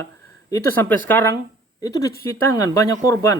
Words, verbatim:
itu sampai sekarang itu dicuci tangan, banyak korban.